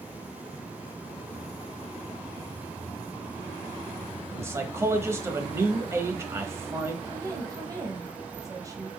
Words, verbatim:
The psychologist of a new age I find... Come in, come in, said she.